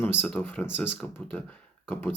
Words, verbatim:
Святого Франциска буде капуцин.